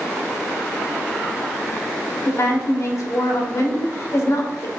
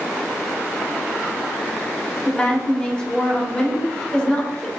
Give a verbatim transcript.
The man who makes war on women is not